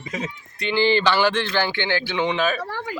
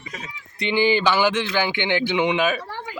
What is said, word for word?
তিনি বাংলাদেশ ব্যাংকের একজন ওনার।